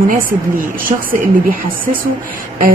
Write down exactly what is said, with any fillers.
مناسب للشخص اللي بيحسسه